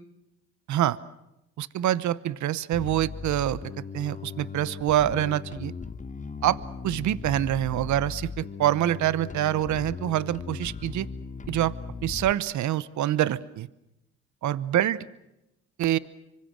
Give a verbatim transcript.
हाँ, उसके बाद जो आपकी ड्रेस है वो एक अ, क्या कहते हैं उसमें प्रेस हुआ रहना चाहिए। आप कुछ भी पहन रहे हो, अगर सिर्फ़ एक फॉर्मल अटायर में तैयार हो रहे हैं, तो हरदम कोशिश कीजिए कि जो आप अपनी शर्ट्स हैं उसको अंदर रखिए और बेल्ट के